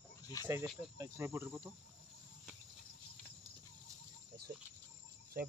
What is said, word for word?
big size একটা ছয় ফুটের মতো ছয়